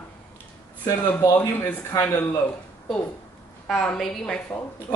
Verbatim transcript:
So the volume is kind of low. Oh, uh, maybe my phone.